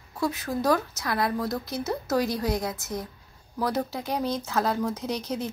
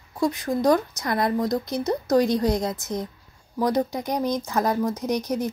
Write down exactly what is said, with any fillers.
খুব সুন্দর ছানার মোদক কিন্তু তৈরি হয়ে গেছে। মোদকটাকে আমি থালার মধ্যে রেখে দিচ্ছি।